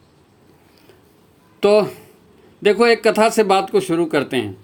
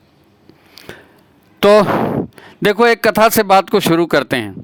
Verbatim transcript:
तो देखो, एक कथा से बात को शुरू करते हैं।